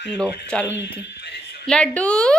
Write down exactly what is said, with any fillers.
लो चारू नीति लड्डू